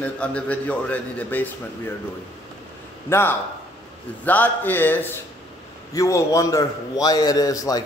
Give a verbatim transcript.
on the video already in the basement we are doing. Now, that is, you will wonder why it is like